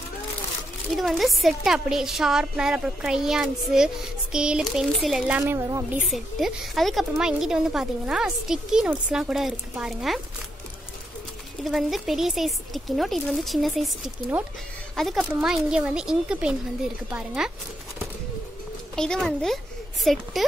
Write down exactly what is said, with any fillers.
இது வந்து செட்டு அப்படியே ஷார்ப்னர், அப்புறம் க்ரையான்ஸு, ஸ்கேலு, பென்சில் எல்லாமே வரும் அப்படியே செட்டு. அதுக்கப்புறமா இங்கிட்ட வந்து பார்த்தீங்கன்னா ஸ்டிக்கி நோட்ஸ்லாம் கூட இருக்குது பாருங்கள். இது வந்து பெரிய சைஸ் ஸ்டிக்கி நோட், இது வந்து சின்ன சைஸ் ஸ்டிக்கி நோட். அதுக்கப்புறமா இங்கே வந்து இங்கு பென் வந்து இருக்குது பாருங்கள். இது வந்து செட்டு.